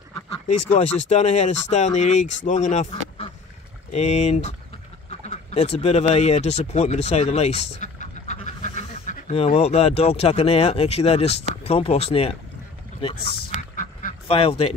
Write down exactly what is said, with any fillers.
These guys just don't know how to stay on their eggs long enough, and it's a bit of a uh, disappointment to say the least. Oh, well, they're dog tucking out. Actually, they're just composting out. It's failed that